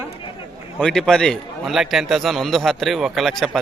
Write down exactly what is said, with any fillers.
ఒకటి పది one lakh ten thousand ಒಂದು ಹತ್ತು ರೀ ఒక లక్ష